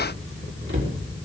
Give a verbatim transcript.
(no speech)